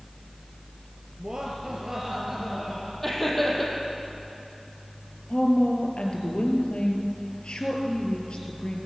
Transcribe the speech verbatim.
Homo and the wind plane shortly reached the brink